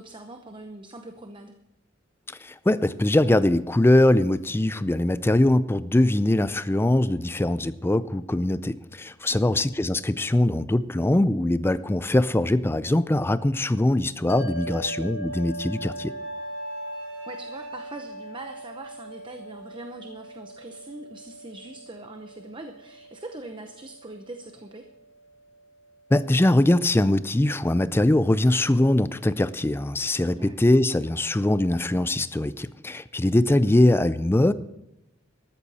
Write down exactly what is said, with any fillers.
observant pendant une simple promenade? Ouais, bah, tu peux déjà regarder les couleurs, les motifs ou bien les matériaux hein, pour deviner l'influence de différentes époques ou communautés. Il faut savoir aussi que les inscriptions dans d'autres langues ou les balcons en fer forgé par exemple hein, racontent souvent l'histoire des migrations ou des métiers du quartier. Ouais, tu vois, parfois j'ai du mal à savoir si un détail vient vraiment d'une influence précise ou si c'est juste euh, un effet de mode. Est-ce que tu aurais une astuce pour éviter de se tromper? Bah, déjà, regarde si un motif ou un matériau revient souvent dans tout un quartier, hein. Si c'est répété, ça vient souvent d'une influence historique. Puis les détails liés à une mode